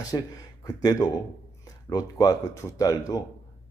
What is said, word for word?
사실 그때도 롯과 그 두 딸도